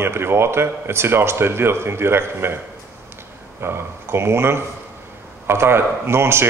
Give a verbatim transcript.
Një private, e cila është e lidhur indirekt me uh, komunën. Ata non që